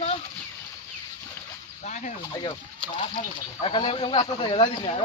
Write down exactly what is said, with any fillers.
Ayo. Ayo. Ayo.